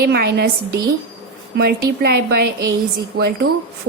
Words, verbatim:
a minus d multiplied by a is equal to four.